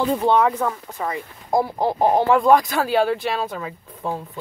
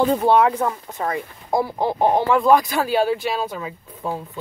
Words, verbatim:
All the vlogs on, sorry, all, all, all my vlogs on the other channels are my phone flip.